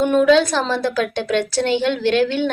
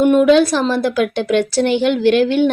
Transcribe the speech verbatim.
உன் உடல் சம்பந்தப்பட்ட பிரச்சனைகள் விரைவில்